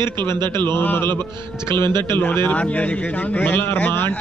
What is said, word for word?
कलविंदर ढिल्लों मतलब कलविंदर ढिल्लों दे मतलब अरमान